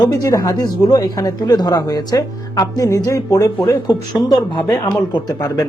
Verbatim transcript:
নবীজির হাদিসগুলো এখানে তুলে ধরা হয়েছে, আপনি নিজেই পড়ে পড়ে খুব সুন্দরভাবে আমল করতে পারবেন।